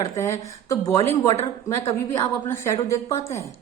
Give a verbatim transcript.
करते हैं तो बॉइलिंग वाटर में कभी भी आप अपना शैडो देख पाते हैं?